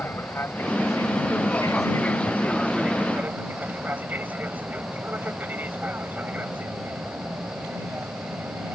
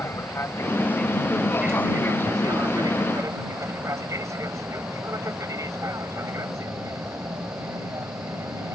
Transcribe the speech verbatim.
berhasil berkelompok kita